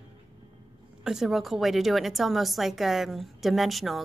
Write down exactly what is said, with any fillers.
It's a real cool way to do it, and it's almost like um, dimensional.